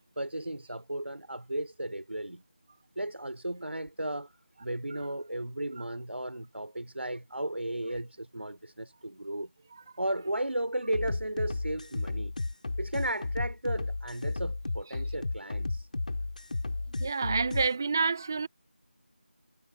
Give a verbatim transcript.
purchasing support and upgrades the regularly. Let's also connect the webinar every month on topics like how A I helps a small business to grow or why local data centers saves money, which can attract the hundreds of potential clients. Yeah, and webinars, you know